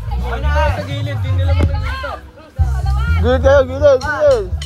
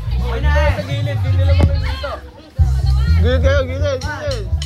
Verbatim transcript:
Gilid kayo, gilid, gilid.